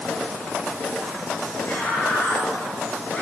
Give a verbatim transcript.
(no speech)